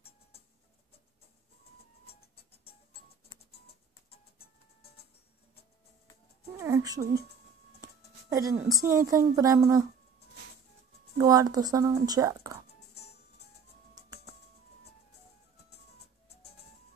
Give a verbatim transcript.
Actually, I didn't see anything, but I'm gonna go out of the center and check.